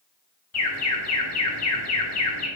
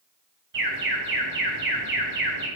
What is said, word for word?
(no speech)